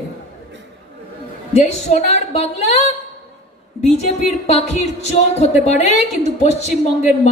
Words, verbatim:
যে সোনার বাংলা বিজেপির পাখির চোখ হতে পারে, কিন্তু পশ্চিমবঙ্গের